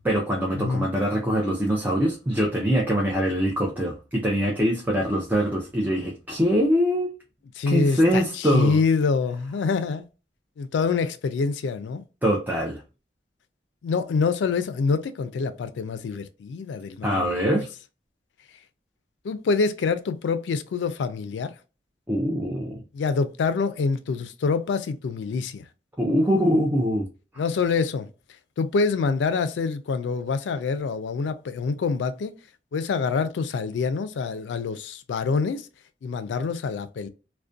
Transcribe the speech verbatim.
Pero cuando me tocó mandar a recoger los dinosaurios, yo tenía que manejar el helicóptero y tenía que disparar los dardos. Y yo dije, ¿qué? ¿Qué Sí, es está esto? chido. Toda una experiencia, ¿no? Total. No, no solo eso, no te conté la parte más divertida del A Mario ver. Bros. Tú puedes crear tu propio escudo familiar Uh. y adoptarlo en tus tropas y tu milicia. Uh. No solo eso, tú puedes mandar a hacer, cuando vas a guerra o a, una pe- a un combate, puedes agarrar tus aldeanos, a, a los varones, y mandarlos a la pelea.